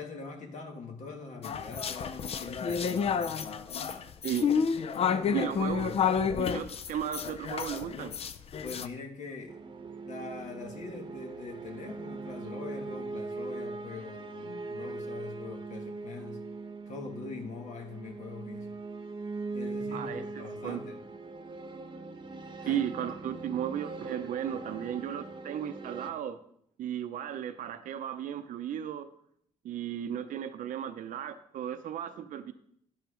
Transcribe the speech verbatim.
Se le va quitando como todas las le le a anche de como uthalo que ¿qué más de otro juego le gustan? Pues miren que la la así de de teléfono, Clash Royale, Clash Royale, juego Rosas, juego Clash of Clans, Call of Duty Mobile también juego eso. Ah, ese es bastante. Sí, Call of Duty Mobile es bueno también, yo lo tengo instalado y igual para qué va bien fluido y no tiene problemas de lag, todo eso va súper bien.